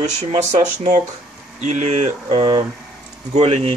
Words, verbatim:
Массаж ног или э, голени.